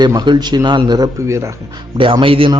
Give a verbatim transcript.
மகிழ்ச்சியினால் நிரப்புவீராக, உடைய அமைதியினால்